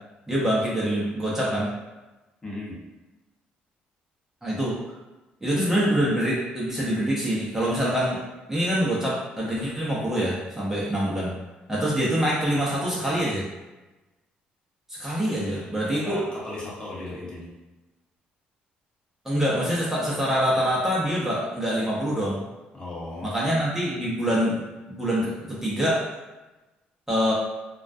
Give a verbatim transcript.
Dia bangkit dari gocap kan. Nah itu, itu tuh sebenarnya udah beri- bisa diprediksi. Kalau misalkan ini kan gocap tadinya lima puluh ya sampai enam bulan. Nah terus dia tuh naik ke lima puluh satu sekali aja. Sekali aja. Berarti itu katalisator dia gitu. Enggak, maksudnya secara, secara rata-rata dia enggak, enggak lima puluh dong. Oh. Makanya nanti di bulan bulan ketiga uh,